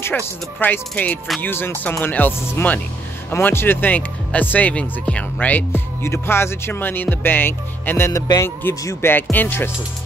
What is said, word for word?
Interest is the price paid for using someone else's money. I want you to think a savings account, right? You deposit your money in the bank, and then the bank gives you back interest.